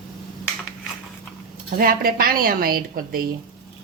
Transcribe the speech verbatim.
હવે આપણે પાણી આમાં એડ કરી દઈએ.